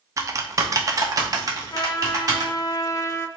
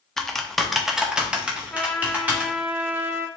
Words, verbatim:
(no speech)